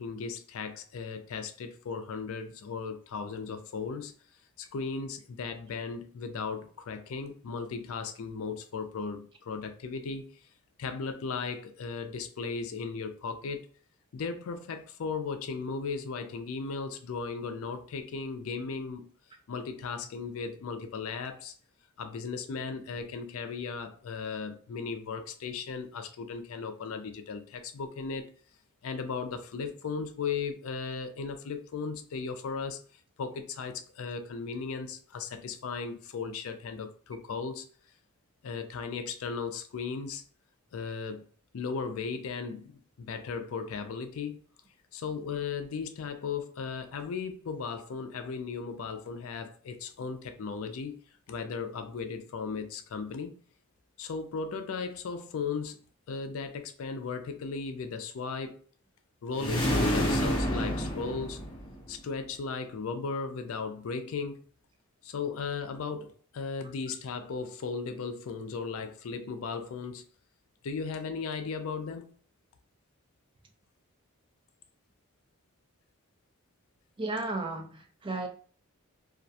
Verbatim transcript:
in case tax, uh, tested for hundreds or thousands of folds, screens that bend without cracking, multitasking modes for pro- productivity, tablet like uh, displays in your pocket. They're perfect for watching movies, writing emails, drawing or note taking, gaming, multitasking with multiple apps. A businessman uh, can carry a uh, mini workstation, a student can open a digital textbook in it. And about the flip phones, we uh, in a flip phones they offer us pocket size uh, convenience, a satisfying fold shut hand of two calls, uh, tiny external screens, uh, lower weight and better portability. So uh, these type of uh, every mobile phone, every new mobile phone have its own technology, whether upgraded from its company. So prototypes of phones uh, that expand vertically with a swipe, roll into themselves like scrolls, stretch like rubber without breaking. So uh, about uh, these type of foldable phones or like flip mobile phones, do you have any idea about them? Yeah, that